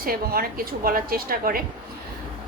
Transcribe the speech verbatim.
এবং অনেক কিছু বলার চেষ্টা করে।